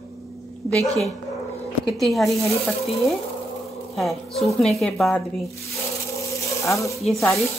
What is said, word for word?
देखिए कितनी हरी हरी पत्ती ये है सूखने के बाद भी। अब ये सारी